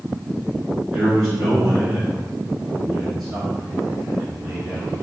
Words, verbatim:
There was no one in it who had stopped and, and laid down